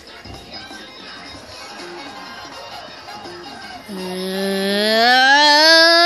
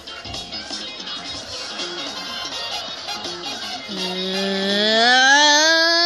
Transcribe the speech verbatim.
Uh...